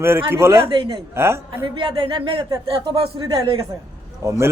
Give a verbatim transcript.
মেরে কি বলে হ্যাঁ আমি বিয়া দেই না মেরে এত বড় চুরি দেয় হয়ে গেছে ও